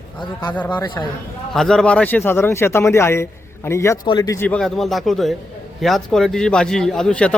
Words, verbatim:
अजून हजार बाराशे आहे. हजार बाराशे साधारण शेतामध्ये आहे आणि ह्याच क्वालिटीची बघा तुम्हाला दाखवतोय. ह्याच क्वालिटीची भाजी अजून शेता